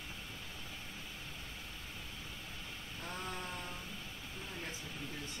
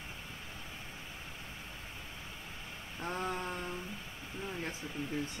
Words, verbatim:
Um, I guess we can do